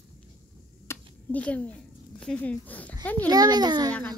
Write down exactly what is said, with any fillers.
Hindi kami. Alam niyo naman na saya ka.